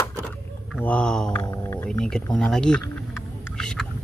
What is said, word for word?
Wow, ini gerbangnya lagi.